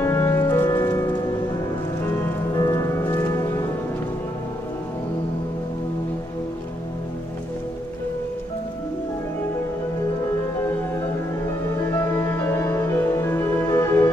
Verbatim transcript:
(no speech)